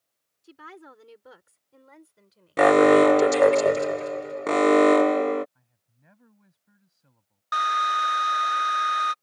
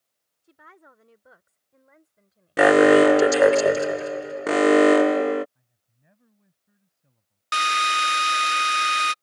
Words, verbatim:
She buys all the new books and lends them to me. Enemy detected. I have never whispered a syllable.